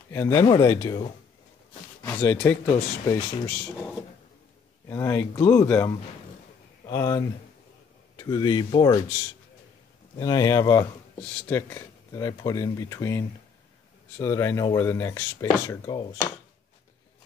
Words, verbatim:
And then what I do is I take those spacers and I glue them on to the boards. Then I have a stick that I put in between so that I know where the next spacer goes.